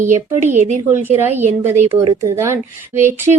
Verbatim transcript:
எப்படி எதிர்கொள்கிறாய் என்பதை பொறுத்துதான் வெற்றி